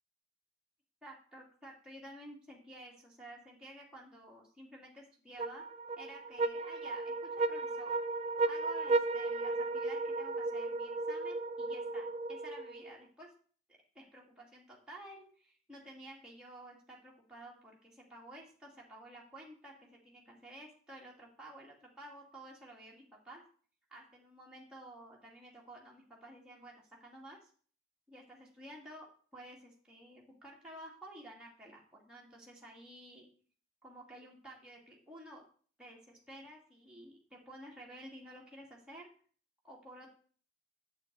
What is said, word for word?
Exacto, exacto. Yo también sentía eso, o sea, sentía que cuando simplemente estudiaba era que, ah, ya, escucho al profesor, hago este, las actividades que tengo que hacer, mi examen y ya está. Esa era mi vida. Después, eh, despreocupación total, no tenía que yo estar preocupado porque se pagó esto, se pagó la cuenta, que se tiene que hacer esto, el otro pago, el otro pago, todo eso lo veían mis papás. Hasta en un momento también me tocó, no, mis papás decían, bueno, saca nomás, ya estás estudiando, puedes este, buscar trabajo y ganártela, pues, ¿no? Entonces ahí como que hay un cambio de clic. Uno, te desesperas y te pones rebelde y no lo quieres hacer, o por otro,